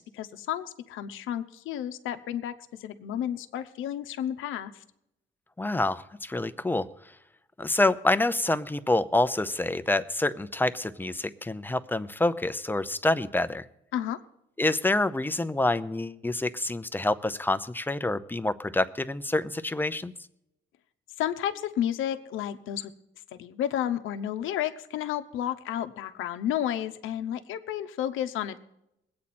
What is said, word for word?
because the songs become strong cues that bring back specific moments or feelings from the past. Wow, that's really cool. Uh, So, I know some people also say that certain types of music can help them focus or study better. Uh huh. Is there a reason why music seems to help us concentrate or be more productive in certain situations? Some types of music, like those with steady rhythm or no lyrics, can help block out background noise and let your brain focus on a